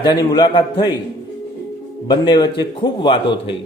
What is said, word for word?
રાજાની મુલાકાત થઈ, બંને વચ્ચે ખૂબ વાતો થઈ.